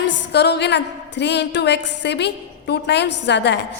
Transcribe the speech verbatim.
करूँगी ना three into x से भी टू टाइम्स ज़्यादा है,